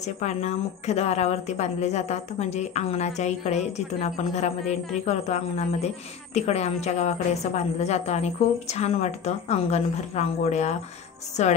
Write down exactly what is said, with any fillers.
चे पानं मुख्य द्वारावरती बांधले जातात, म्हणजे अंगणाच्या इकडे जिथून आपण घरामध्ये एंट्री करतो अंगणामध्ये तिकडे आमच्या गावाकडे असं बांधलं जातं आणि खूप छान वाटतं. अंगणभर रांगोळ्या, सड्या